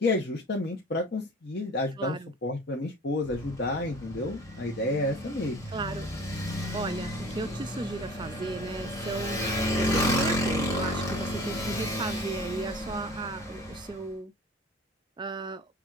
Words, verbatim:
que é justamente para conseguir aj dar um Claro. suporte para minha esposa, ajudar, entendeu? A ideia é essa mesmo. Claro. Olha, o que eu te sugiro a fazer, né, são primeira coisa, eu acho que você tem que refazer aí a sua a o o seu, hã